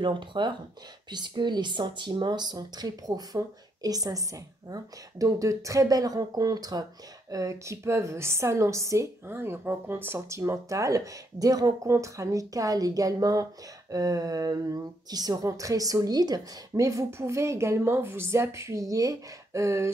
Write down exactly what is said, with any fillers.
l'empereur, puisque les sentiments sont très profonds et sincères. Hein. Donc de très belles rencontres euh, qui peuvent s'annoncer, hein, une rencontre sentimentale, des rencontres amicales également euh, qui seront très solides, mais vous pouvez également vous appuyer euh,